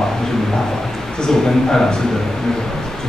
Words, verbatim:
那就没办法。这是我跟艾老师的那个。